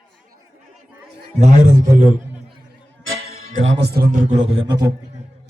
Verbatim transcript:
నాగరాజుపల్లి గ్రామస్తులందరూ కూడా ఒక విన్నపం.